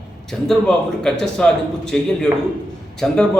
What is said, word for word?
చంద్రబాబును కక్ష సాధింపు చెయ్యలేడు. చంద్రబాబు